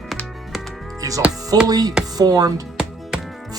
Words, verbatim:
is a fully formed